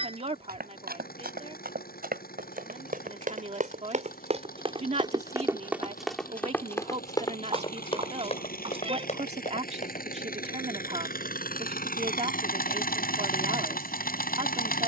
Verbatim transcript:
On your part, my boy. Gaither, Hammond, in a tremulous voice, do not deceive me by awakening hopes that are not to be fulfilled. What course of action could she determine upon, which could be adopted in eight and forty hours? Husband says